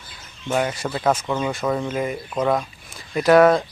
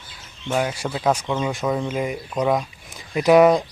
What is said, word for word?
বা একসাথে কাজকর্ম সবাই মিলে করা, এটা